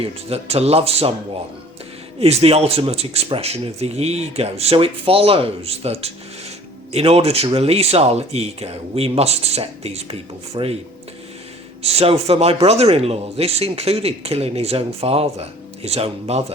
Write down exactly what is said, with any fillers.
that to love someone is the ultimate expression of the ego. So it follows that in order to release our ego, we must set these people free. So for my brother-in-law, this included killing his own father, his own mother.